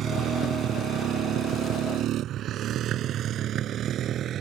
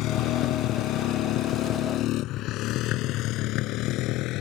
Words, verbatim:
(no speech)